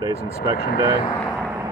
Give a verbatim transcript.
Today's inspection day.